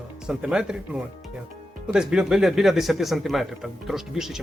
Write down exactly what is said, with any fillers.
сантиметрів, ну, я, ну десь біля, біля, біля десяти сантиметрів, так, трошки більше, ніж